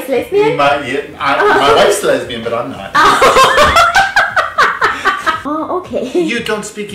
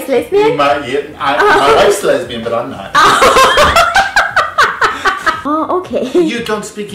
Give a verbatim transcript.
Lesbian? My, yeah, I, my wife's lesbian, but I'm not. Oh, okay. You don't speak